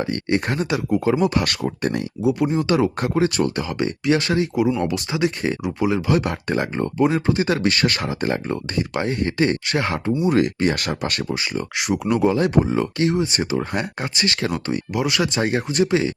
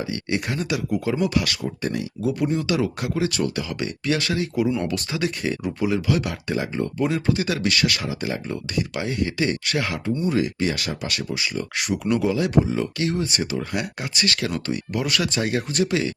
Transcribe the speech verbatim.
পারি। এখানে তার কুকর্ম ফাঁস করতে নেই, গোপনীয়তা রক্ষা করে চলতে হবে। পিয়াসার এই করুণ অবস্থা দেখে রূপলের ভয় বাড়তে লাগলো, বোনের প্রতি তার বিশ্বাস হারাতে লাগলো। ধীর পায়ে হেঁটে সে হাঁটু মুড়ে পিয়াসার পাশে বসলো, শুকনো গলায় বলল, কি হয়েছে তোর? হ্যাঁ, কাঁদছিস কেন তুই? ভরসার জায়গা খুঁজে পেয়ে